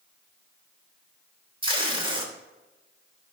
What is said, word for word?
(no speech)